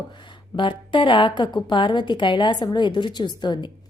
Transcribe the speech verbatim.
భర్త రాకకు పార్వతి కైలాసంలో ఎదురు చూస్తోంది.